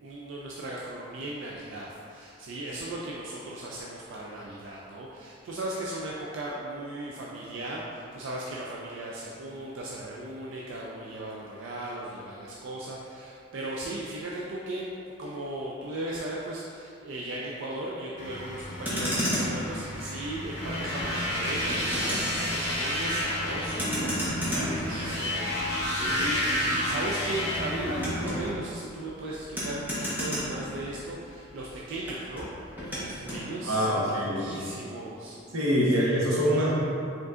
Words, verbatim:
nuestra gastronomía y Navidad, ¿sí? Eso es lo que nosotros hacemos para Navidad, ¿no? Tú sabes que es una época muy familiar, tú sabes que la familia se junta, se reúne, cada uno lleva los regalos, lleva las cosas, pero sí, fíjate tú que como tú debes saber, pues eh, ya en Ecuador yo tuve unos compañeros mexicanos, sí, ¿sabes qué? También no sé si tú me puedes explicar un poco más de esto, los pequeños, ¿no? Los pequeños son buenísimos. Sí, sí, esos son una